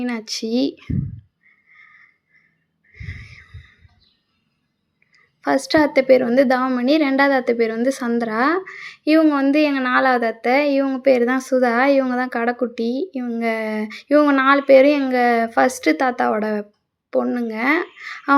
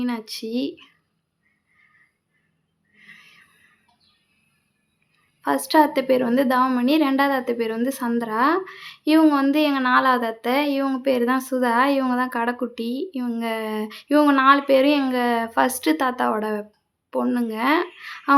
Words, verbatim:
Meenakshi. First அத்தை பேர் வந்து தாமணி, ரெண்டாவது அத்தை பேர் வந்து சந்திரா. இவங்க வந்து எங்கள் நாலாவது அத்தை. இவங்க பேர் தான் சுதா. இவங்க தான் கடைக்குட்டி. இவங்க இவங்க நாலு பேரும் எங்கள் ஃபஸ்ட்டு தாத்தாவோட பொண்ணுங்க.